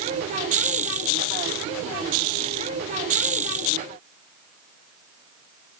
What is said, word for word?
(no speech)